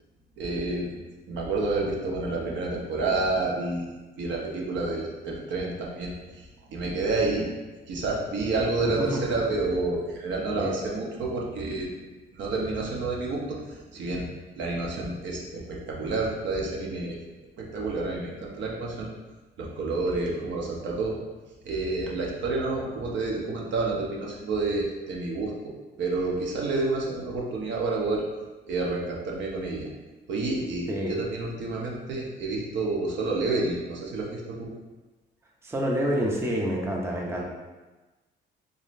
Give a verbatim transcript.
Eh, me acuerdo de haber visto, bueno, la primera temporada, vi, vi la película del, del tren también, y me quedé ahí. Quizás vi algo de la tercera, pero en general no la avancé mucho porque no terminó siendo de mi gusto. Si bien la animación es espectacular, la de ese anime es espectacular, a mí me encanta la animación, los colores, cómo resalta todo. Eh, la historia, no, como te comentaba, no terminó siendo de, de mi gusto, pero quizás le dé una segunda oportunidad para poder eh, reencantarme con ella. Oye, y Sí. yo también últimamente he visto Solo Leveling, no sé si lo has visto tú. Solo Leveling sí, me encanta, me encanta.